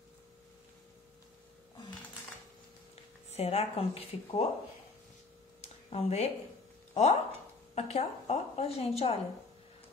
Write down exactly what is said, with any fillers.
Será como que ficou? Vamos ver. Ó, aqui, ó, ó, ó, gente, olha.